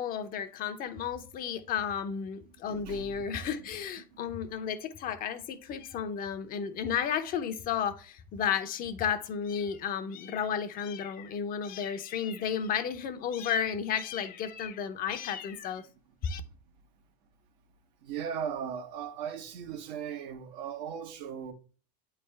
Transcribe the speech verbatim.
of their content mostly um on their on on the TikTok. I see clips on them, and and I actually saw that she got to meet um Raul Alejandro in one of their streams. They invited him over, and he actually like gifted them iPads and stuff. Yeah, I, I see the same. Uh, also,